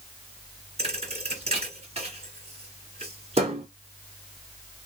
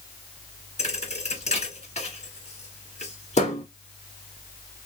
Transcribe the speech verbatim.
(no speech)